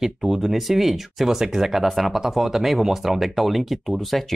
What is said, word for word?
que tudo nesse vídeo. Se você quiser cadastrar na plataforma também, vou mostrar onde é que tá o link, tudo certinho.